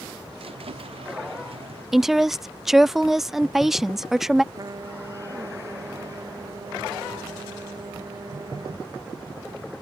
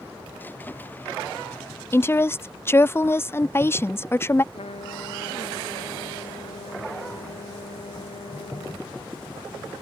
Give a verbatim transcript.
Interest, cheerfulness, and patience are tremendous.